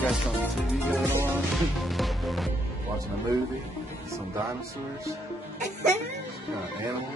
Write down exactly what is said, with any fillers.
Got some T V going on. Watching a movie, some dinosaurs, some kind of animals.